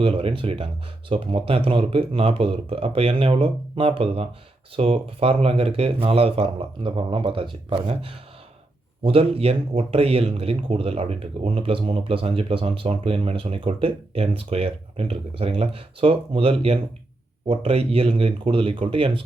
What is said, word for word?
வரைன்னு சொல்லிட்டாங்க. ஸோ அப்போ மொத்தம் எத்தனை உறுப்பு? நாற்பது உறுப்பு. அப்போ n எவ்வளோ? நாற்பது தான். ஸோ ஃபார்முலா எங்கே இருக்குது? நாலாவது ஃபார்முலா. இந்த ஃபார்முலாம் பார்த்தாச்சு பாருங்கள். முதல் எண் ஒற்றை எண்களின் கூடுதல் அப்படின்னு இருக்குது. ஒன்று ப்ளஸ் மூணு ப்ளஸ் அஞ்சு plus one seven two N minus one equal to n square அப்படின்னு இருக்குது. சரிங்களா? ஸோ முதல் எண் ஒற்றை இயல்களின் கூடுதல் ஈக்குவல் டு என்